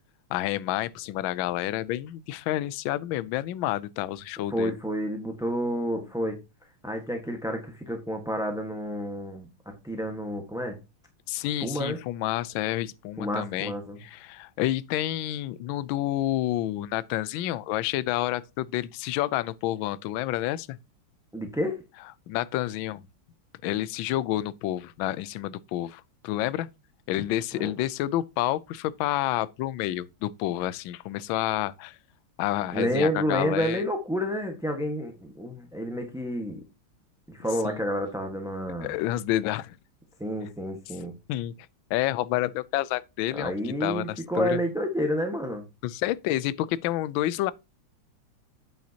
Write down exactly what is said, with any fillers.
arremar por cima da galera. É bem diferenciado mesmo, bem animado e tal, o show Foi, dele. foi, ele botou, foi. Aí tem aquele cara que fica com uma parada no, atirando, como é? Sim, Espuma, sim, né? fumaça, é, espuma Fumaça, também. fumaça. E tem no do Natanzinho, eu achei da hora a atitude dele de se jogar no povão. Tu lembra dessa? De quê? O Natanzinho, ele se jogou no povo, na- em cima do povo. Tu lembra? Ele, desce, ele Hum, desceu do palco e foi para pro meio do povo, assim. Começou a, a resenhar com a Lembro, lembro, é meio galera. loucura, né? Tinha alguém, ele meio que ele falou lá que a Sim, galera tava dando uma... as dedadas. Sim, sim, sim. É, roubaram até o casaco dele, ó, que tava Aí na ficou é cintura. meio doideiro, né, mano? Com certeza. E porque tem um, dois lados.